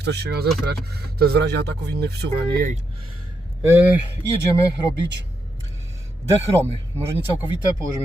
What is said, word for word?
Ktoś się miał zesrać, to jest w razie ataków innych psów, a nie jej. Yy, jedziemy robić dechromy. Może nie całkowite, położymy